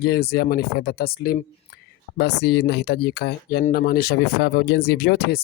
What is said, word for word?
ujenzi ama ni fedha taslim, basi inahitajika. Yani inamaanisha vifaa vya ujenzi vyote